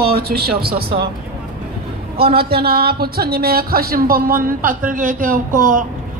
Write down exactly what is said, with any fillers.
주시옵소서. 어느 때나 부처님의 크신 법문 받들게 되었고